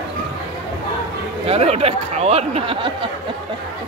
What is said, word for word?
আরে ওটা খাওয়ার না।